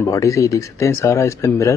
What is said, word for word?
body से ही देख सकते हैं सारा इस पे मिरर